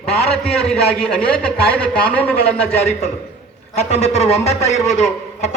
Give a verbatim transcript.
ಭಾರತೀಯರಿಗಾಗಿ ಅನೇಕ ಕಾಯ್ದೆ ಕಾನೂನುಗಳನ್ನ ಜಾರಿ ತಂದರು. ಹತ್ತೊಂಬತ್ತು ನೂರ ಒಂಬತ್ತಾಗಿರ್ಬೋದು